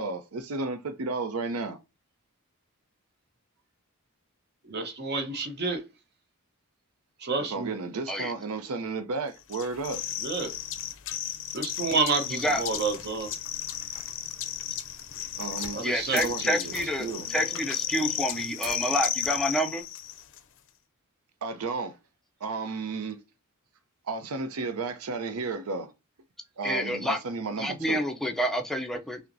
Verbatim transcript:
off. It's six hundred fifty dollars right now. That's the one you should get. Trust me. I'm getting a discount oh, yeah. and I'm sending it back. Word up. Yeah. This the one I just bought up, uh. Um, yeah, text, text me the text me the S K U for me, uh, Malak. You got my number? I don't. Um, I'll send it to your back chat in here though. Um, yeah, lock, I'll send you my number. Lock me in real quick. I'll, I'll tell you right quick.